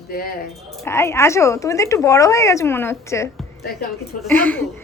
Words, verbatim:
তাই আসো, তুমি তো একটু বড় হয়ে গেছো মনে হচ্ছে। তাই তো, আমি কি ছোট থাকবো?